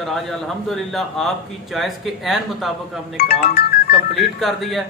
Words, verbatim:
आज अल्हम्दुलिल्लाह आपकी चॉइस के ऐन मुताबिक हमने काम कंप्लीट कर दिया है।